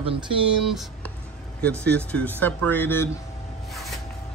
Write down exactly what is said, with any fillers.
seventeens. You can see it's two separated.